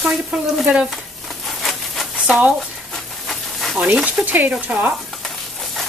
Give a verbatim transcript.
I'm going to put a little bit of salt on each potato top.